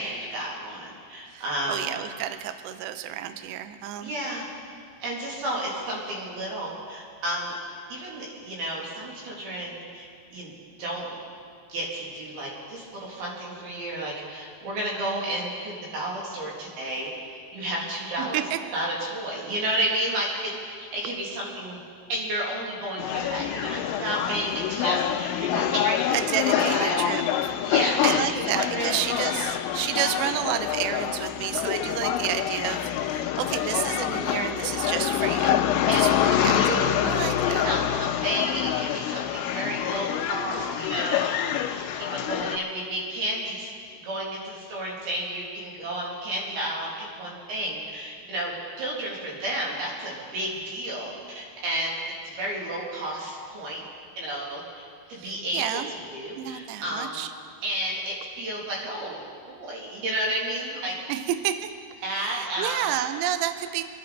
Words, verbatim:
and you got one. Oh, Um, yeah, we've got a couple of those around here. Um Yeah, and just so it's something little, um, even the you know, some children, you don't get to do, like, this little fun thing for you, like, "We're gonna go into the dollar store today. You have two dollars to pick out a toy." You know what I mean? Like, it it can be something and you're only going through that. You're not stopping until you're A drained. dedicated trip. I Yes, like that because she does she does run a lot of errands with me, so I do like the idea of, "Okay, this isn't an errand, this is just for you. Just for the yeah. baby." I like that. Some a baby, it can be something very low cost, you know, um, even going in maybe candies, going into the store and saying you can go on the candy aisle and pick one thing. You know, children, for them, that's a big deal, and it's very low cost point, you know, to be able Yeah, to do, not that um, much. and it feels like, "Oh, boy," you know what I mean? Like, that, um Yeah, no, that could be